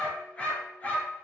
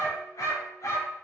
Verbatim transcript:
(no speech)